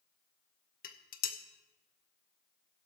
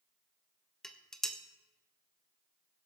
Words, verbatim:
(no speech)